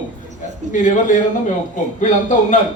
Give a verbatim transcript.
మీరెవరు లేరన్నా మేము ఒప్పుకోం, వీళ్ళంతా ఉన్నారు.